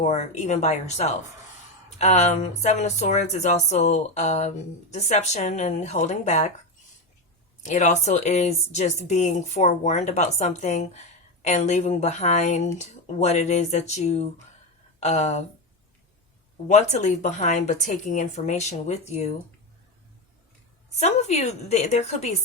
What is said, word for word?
or even by yourself. Um, Seven of Swords is also um, deception and holding back. It also is just being forewarned about something and leaving behind what it is that you uh, want to leave behind, but taking information with you. Some of you, there could be